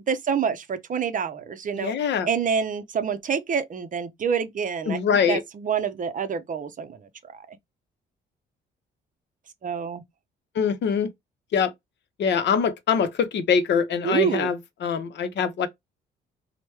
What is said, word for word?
this so much for twenty dollars you know, Yeah. and then someone take it and then do it again. I think Right. that's one of the other goals I'm gonna try. So Mhm. Yep. Yeah, I'm a I'm a cookie baker, and I Ooh. have, um I have, like